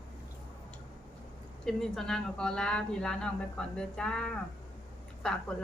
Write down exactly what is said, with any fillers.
คลิปนี้ตอนนั่งกับกอลาพี่ลาน้องไปก่อนเด้อจ้าฝากกด